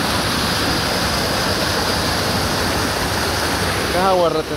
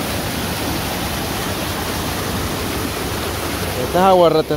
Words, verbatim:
Deja guardarte.